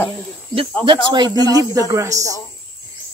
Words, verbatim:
That, that's why they leave the grass.